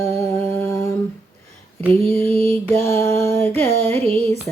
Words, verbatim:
రీ గా గ రి స